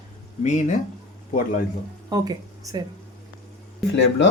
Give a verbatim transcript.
மீன் போடலாம். இது ஓகே. சரி, ஃப்ளேமில்